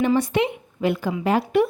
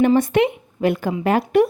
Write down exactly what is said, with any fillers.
నమస్తే, welcome back to